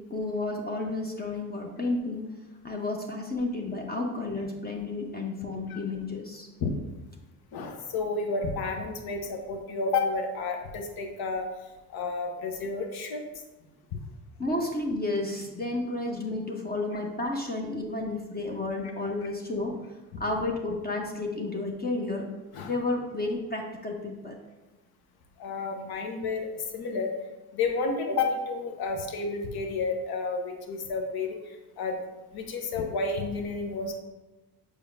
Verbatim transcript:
who was always drawing or painting, I was fascinated by how colors blended and formed images. So your parents were supportive of your artistic uh, uh, pursuits. Mostly, yes, they encouraged me to follow my passion even if they weren't always sure how it would translate into a career. They were very practical people. Uh, mine were similar. They wanted me to a stable career, uh, which is a very, uh, which is a why engineering was.